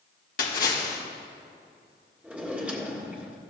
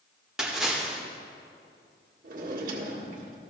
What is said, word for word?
(no speech)